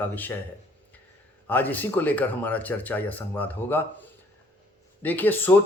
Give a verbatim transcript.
का विषय है। आज इसी को लेकर हमारा चर्चा या संवाद होगा। देखिए, सो